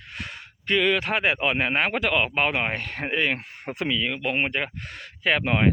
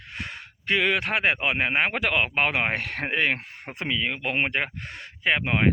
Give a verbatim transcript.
คือถ้าแดดอ่อนเนี่ยน้ำก็จะออกเบาหน่อยนั่นเองรัศมีวงมันจะแคบหน่อย